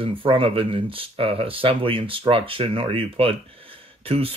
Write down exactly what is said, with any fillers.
in front of an uh, assembly instruction, or you put two